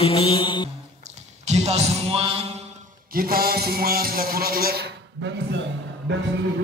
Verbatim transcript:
ini kita semua kita semua selaku rakyat bangsa dan seluruh